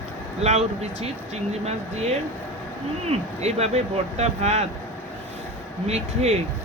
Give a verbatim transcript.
লাউর বিচির চিংড়ি মাছ দিয়ে এইভাবে ভর্তা ভাত মেখে